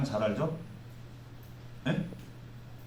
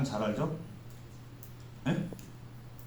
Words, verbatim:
잘 알죠? 네?